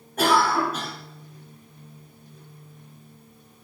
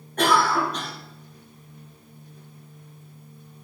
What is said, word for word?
(no speech)